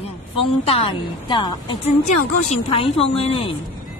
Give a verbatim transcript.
风大雨大，哎、欸，真正够成台风的呢。